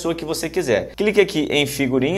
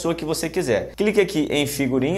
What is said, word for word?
pessoa que você quiser. Clique aqui em figurinha.